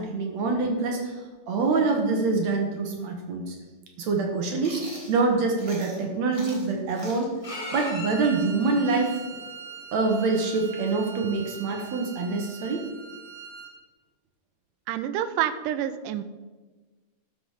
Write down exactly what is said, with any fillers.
attending online class, all of this is done through smartphones. So the question is not just whether technology will evolve, but whether human life uh, will shift enough to make smartphones unnecessary. Another factor is em-